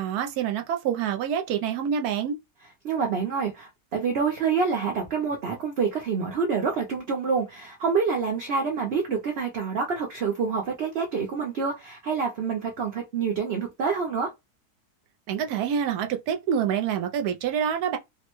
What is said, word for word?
Đó, xem là nó có phù hợp với giá trị này không nha bạn. Nhưng mà bạn ơi, tại vì đôi khi á là đọc cái mô tả công việc á thì mọi thứ đều rất là chung chung luôn. Không biết là làm sao để mà biết được cái vai trò đó có thực sự phù hợp với cái giá trị của mình chưa? Hay là mình phải cần phải nhiều trải nghiệm thực tế hơn nữa? Bạn có thể ha là hỏi trực tiếp người mà đang làm ở cái vị trí đó đó bạn.